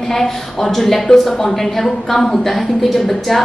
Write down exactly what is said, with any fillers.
है और जो लैक्टोज का कंटेंट है वो कम होता है, क्योंकि जब बच्चा